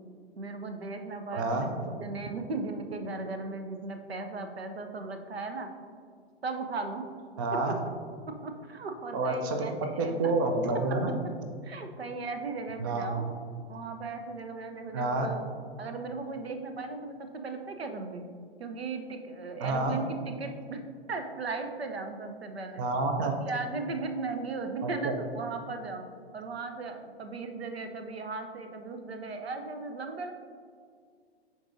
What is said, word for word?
मेरे को देखना पड़ेगा हाँ। जितने भी जिनके घर घर में जितने पैसा पैसा सब रखा है ना, सब उठा लूं। हाँ। और और कहीं अच्छा तो ऐसे पत्ते ऐसा तो हम उठा लेंगे ना। कहीं ऐसी जगह पे जाऊं, हाँ। वहां पे ऐसी जगह पे जाऊं, देखो जैसे हाँ। तो अगर मेरे को कोई देख ना पाए ना, तो मैं सबसे पहले पता है क्या करूंगी? क्योंकि टिक एरोप्लेन हाँ। की टिकट फ्लाइट पे जाऊं सबसे पहले, हाँ। क्योंकि आगे टिकट महंगी होती है ना, अच्छा। तो वहां पर जाऊं। और वहां से कभी इस जगह, कभी यहाँ से, कभी उस जगह, ऐसे ऐसे लंबे